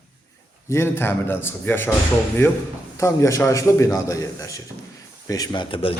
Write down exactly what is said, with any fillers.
Yeni təmirdən çıxıb yaşayış olmayıb, tam yaşayışlı binada yerləşir. beş mərtəbəli